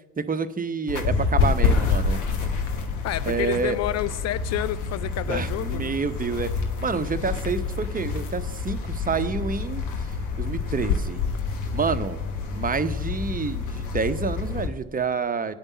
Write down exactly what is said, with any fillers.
Tem coisa que é pra acabar mesmo, mano. Ah, é porque é... eles demoram sete anos pra fazer cada jogo. Meu Deus, é. Mano, o G T A seis foi o quê? O G T A cinco saiu em dois mil e treze. Mano, mais de dez anos, velho, G T A